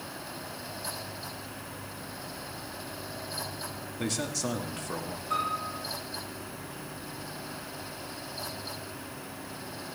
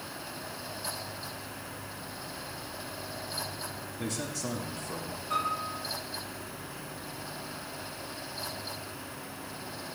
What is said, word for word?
They sat silent for a while.